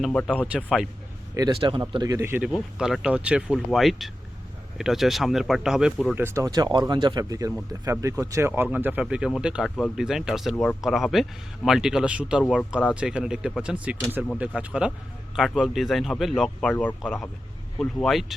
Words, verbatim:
নাম্বারটা হচ্ছে ফাইভ। এই ড্রেসটা এখন আপনাদেরকে দেখিয়ে দেবো। কালারটা হচ্ছে ফুল হোয়াইট, এটা হচ্ছে সামনের পার্টটা হবে। পুরো ড্রেসটা হচ্ছে অর্গানজা ফ্যাব্রিকের মধ্যে, ফ্যাব্রিক হচ্ছে অর্গানজা ফ্যাব্রিকের মধ্যে কাটওয়ার্ক ডিজাইন, টার্সেল ওয়ার্ক করা হবে, মাল্টি কালার সুতার ওয়ার্ক করা আছে, এখানে দেখতে পাচ্ছেন সিকোয়েন্সের মধ্যে কাজ করা, কাটওয়ার্ক ডিজাইন হবে, লক পার্ল ওয়ার্ক করা হবে, ফুল হোয়াইট।